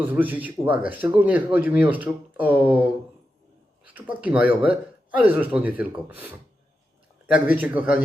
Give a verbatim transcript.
zwrócić uwagę. Szczególnie chodzi mi o, szczu o szczupaki majowe, ale zresztą nie tylko. Jak wiecie, kochani,